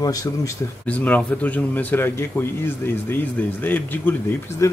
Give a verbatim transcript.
Başladım işte. Bizim Rafet Hoca'nın mesela Gekko'yu izle izle izle izle hep Ciguli deyip izledim.